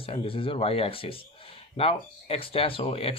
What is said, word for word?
and this is your y axis. Now x dash or x